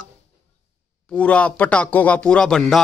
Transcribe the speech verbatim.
पूरा पटाखों का पूरा भंडार।